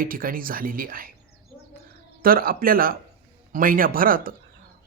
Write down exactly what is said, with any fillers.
ठिकाणी झालेली आहे. तर आपल्याला महिन्याभरात